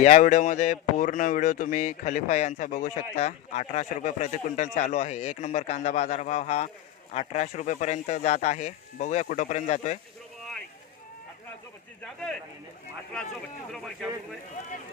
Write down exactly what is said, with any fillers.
या व्हिडिओमध्ये पूर्ण व्हिडिओ तुम्ही खलिफा यांचा बघू शकता। अठराशे रुपये प्रति क्विंटल चालू आहे। एक नंबर कांदा बाजारभाव हा अठराशे रुपयेपर्यंत जात आहे। बघूया कुठंपर्यंत जातोय।